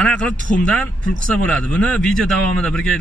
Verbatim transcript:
Qanaqa qilib tuxumdan pul qilsa bo'ladi? Buni video davomida birga